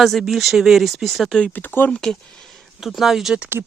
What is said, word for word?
рази більший виріс після тої підкормки. Тут навіть вже такі